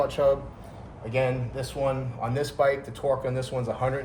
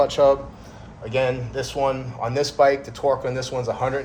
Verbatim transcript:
Chub. Again, this one on this bike, the torque on this one's one hundred